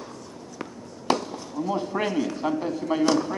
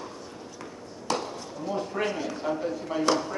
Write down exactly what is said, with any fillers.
Almost pregnant. Sometimes you might even